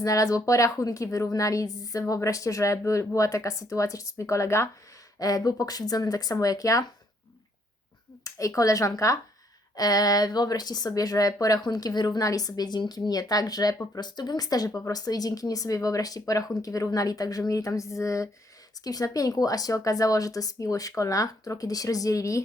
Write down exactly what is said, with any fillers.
znalazło porachunki, wyrównali, wyobraźcie, że by, była taka sytuacja, że mój kolega e, był pokrzywdzony tak samo jak ja i koleżanka. E, wyobraźcie sobie, że porachunki wyrównali sobie dzięki mnie tak, że po prostu gangsterzy po prostu i dzięki mnie sobie wyobraźcie porachunki wyrównali tak, że mieli tam z, z kimś na pieńku, a się okazało, że to jest miłość szkolna, którą kiedyś rozdzielili.